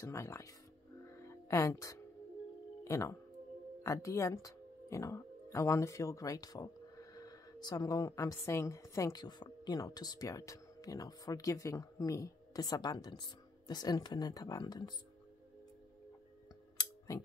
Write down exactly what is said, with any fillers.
in my life. And, you know, at the end, you know, I want to feel grateful. So I'm going, I'm saying thank you for, you know, to Spirit, you know, for giving me this abundance, this infinite abundance. Thank